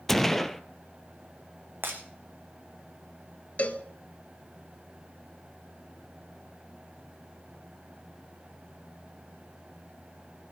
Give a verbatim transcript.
(no speech)